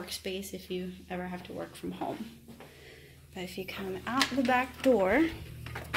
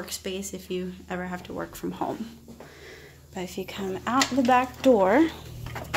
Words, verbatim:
workspace if you ever have to work from home. But if you come out the back door,